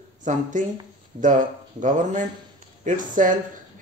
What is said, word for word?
something the government itself